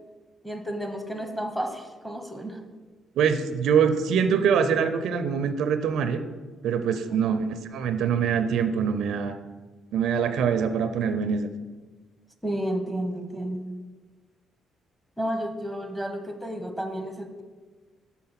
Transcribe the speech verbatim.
y entendemos que no es tan fácil como suena. Pues yo siento que va a ser algo que en algún momento retomaré, pero pues no, en este momento no me da el tiempo, no me da, no me da la cabeza para ponerme en esas. Sí, entiendo, entiendo. No, yo, yo ya lo que te digo también es